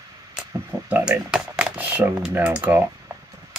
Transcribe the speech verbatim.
and put that in. So we've now got